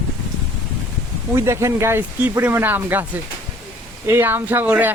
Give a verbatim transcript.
ওই দেখেন গাইস কি পরিমাণে আম গাছে, এই আম সাগরে